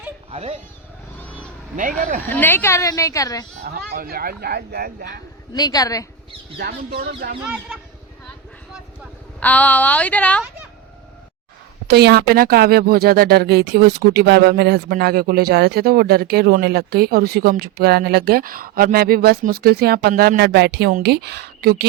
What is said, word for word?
अरे नहीं कर रहे नहीं कर रहे नहीं कर रहे नहीं कर रहे जामुन तोड़ो जामुन आओ आओ आओ इधर आओ। तो यहाँ पे ना काव्या बहुत ज़्यादा डर गई थी। वो स्कूटी बार बार मेरे हस्बैंड आगे को ले जा रहे थे तो वो डर के रोने लग गई और उसी को हम चुप कराने लग गए। और मैं भी बस मुश्किल से यहाँ पंद्रह मिनट बैठी होंगी क्योंकि